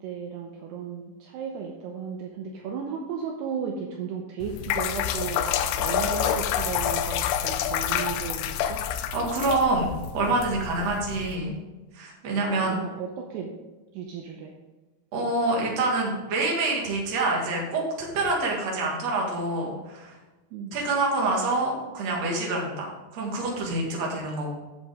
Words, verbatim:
때랑 결혼 차이가 있다고 하는데 근데 결혼하고서도 이렇게 종종 데이트를 하고 어 그럼 얼마든지 가능하지. 왜냐면 어 어떻게 유지를 해? 어 일단은 매일매일 데이트야. 이제 꼭 특별한 데를 가지 않더라도 음. 퇴근하고 나서 그냥 외식을 한다. 그럼 그것도 데이트가 되는 거고.